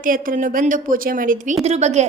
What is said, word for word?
ಹತ್ರನು ಬಂದು ಪೂಜೆ ಮಾಡಿದ್ವಿ. ಇದ್ರ ಬಗ್ಗೆ